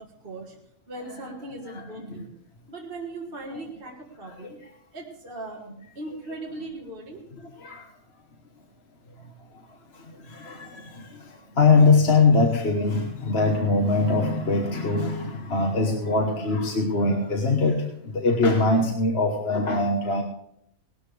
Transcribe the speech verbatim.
of course, when something isn't working. But when you finally crack a problem, it's uh, incredibly rewarding. I understand that feeling. That moment of breakthrough uh, is what keeps you going, isn't it? It reminds me of when I am trying.